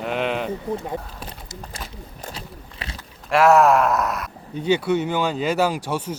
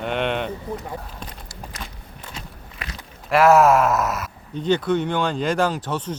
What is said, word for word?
야, 이게 그 유명한 예당 저수